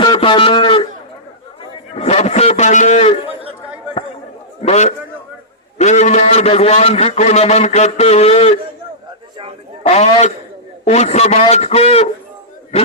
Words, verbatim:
सबसे पहले सबसे पहले मैं देवलाल भगवान जी को नमन करते हुए आज उस समाज को